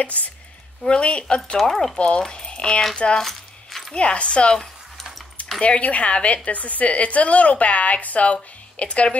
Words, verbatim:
It's really adorable. And uh, yeah, so there you have it. This is it. It's a little bag, so it's gonna be